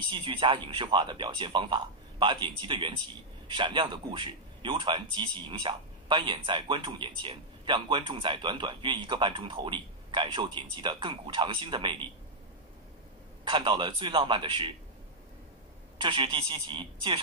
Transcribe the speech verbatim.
戏剧加影视化的表现方法，把典籍的缘起、闪亮的故事、流传及其影响扮演在观众眼前，让观众在短短约一个半钟头里感受典籍的亘古长新的魅力。看到了最浪漫的事，这是第七集介绍